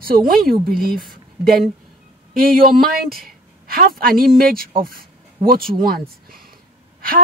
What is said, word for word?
So when you believe, then in your mind, have an image of what you want.